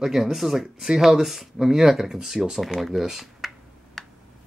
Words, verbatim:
again, this is like, see how this, I mean, you're not going to conceal something like this.